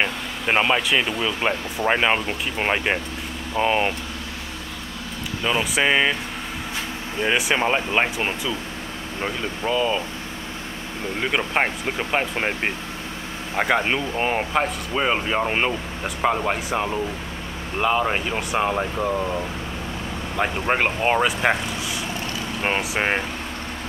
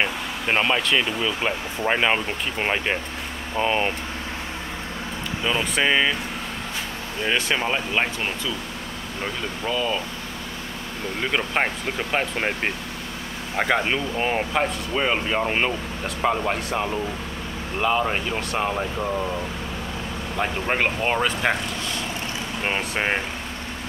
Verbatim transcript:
then I might change the wheels black. But for right now, we're gonna keep them like that. Um, you know what I'm saying? Yeah, that's him. I like the lights on him too. You know, he look raw. You know, look at the pipes. Look at the pipes on that bit. I got new um pipes as well. If y'all don't know, that's probably why he sound a little louder and he don't sound like uh like the regular R S packages. You know what I'm saying?